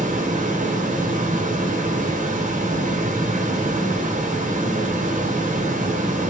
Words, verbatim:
(no speech)